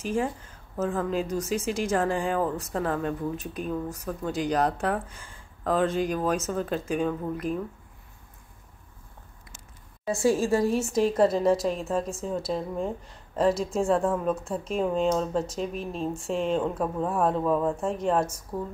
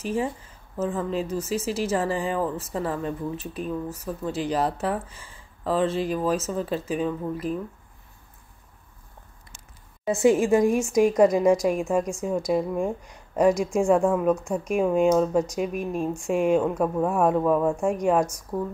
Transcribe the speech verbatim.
है और हमने दूसरी सिटी जाना है और उसका नाम मैं भूल चुकी हूँ। उस वक्त मुझे याद था और ये वॉइस ओवर करते हुए मैं भूल गई हूँ। ऐसे इधर ही स्टे कर लेना चाहिए था किसी होटल में। जितने ज़्यादा हम लोग थके हुए और बच्चे भी नींद से उनका बुरा हाल हुआ हुआ था। ये आज स्कूल